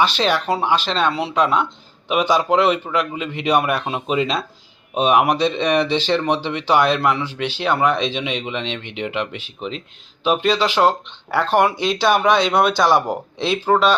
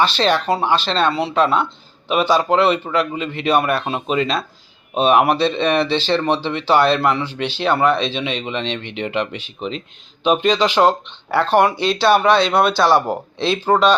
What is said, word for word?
আসে, এখন আসে না এমনটা না, তবে তারপরে ওই প্রোডাক্টগুলি ভিডিও আমরা এখনও করি না। আমাদের দেশের মধ্যবিত্ত আয়ের মানুষ বেশি, আমরা এই জন্য এইগুলো নিয়ে ভিডিওটা বেশি করি। তো প্রিয় দর্শক, এখন এইটা আমরা এইভাবে চালাবো। এই প্রোডাক্ট